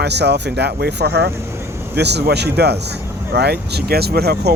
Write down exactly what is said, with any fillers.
myself in that way for her. This is what she does, right? She gets with her co